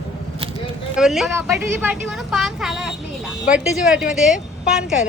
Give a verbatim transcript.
बर्थडेची party म्हणून पान खायला घातली हिला. बर्थडेची पार्टी मध्ये पान खायला